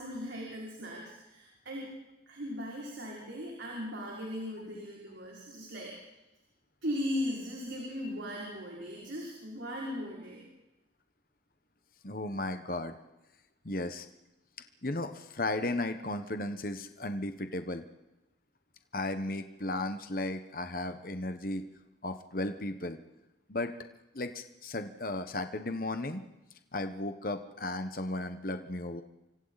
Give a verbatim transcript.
food items, snacks. And, and by Sunday, I'm bargaining with the universe. Just like, please, just give me one more day. Just one more day. Oh my god. Yes. You know, Friday night confidence is undefeatable. I make plans like I have energy of twelve people. But like sat- uh, Saturday morning, I woke up and someone unplugged me over.